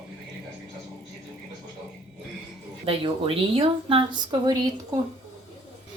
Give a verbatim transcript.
Даю олію на сковорідку.